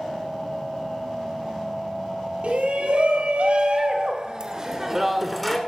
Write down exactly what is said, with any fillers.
Bra.